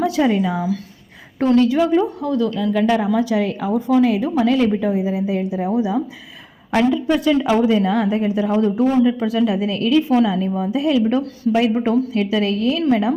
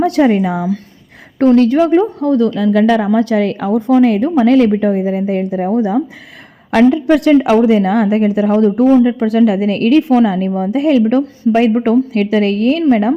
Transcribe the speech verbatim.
ರಾಮಾಚಾರಿನಾ? To ನಿಜವಾಗ್ಲೂ ಹೌದು, ನನ್ನ ಗಂಡ ರಾಮಾಚಾರಿ, ಅವ್ರ ಫೋನೇ ಇದು, ಮನೇಲಿ ಬಿಟ್ಟೋಗಿದ್ದಾರೆ ಅಂತ ಹೇಳ್ತಾರೆ. ಹೌದಾ, ಹಂಡ್ರೆಡ್ ಪರ್ಸೆಂಟ್ ಅವ್ರದ್ದೇನಾ ಅಂತ ಕೇಳ್ತಾರೆ. ಹೌದು, ಟೂ ಹಂಡ್ರೆಡ್ ಪರ್ಸೆಂಟ್ ಅದೇನೆ, ಇಡೀ ಫೋನಾ ನೀವು ಅಂತ ಹೇಳಿಬಿಟ್ಟು ಬೈದ್ಬಿಟ್ಟು ಹೇಳ್ತಾರೆ. ಏನು ಮೇಡಮ್